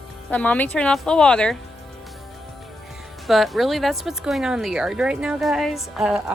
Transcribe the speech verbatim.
Let mommy turn off the water. But really, that's what's going on in the yard right now, guys. Uh,